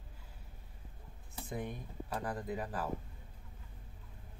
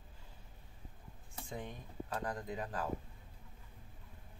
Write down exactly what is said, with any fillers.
sem a nadadeira anal.